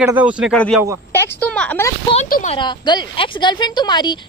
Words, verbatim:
उसने कर दिया होगा। टेक्स्ट तुम मतलब फोन तुम्हारा, गर्ल एक्स गर्लफ्रेंड तुम्हारी,